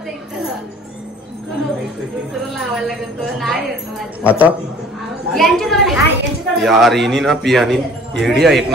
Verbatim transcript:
आता यार इनी ना पियानी येडी आहे.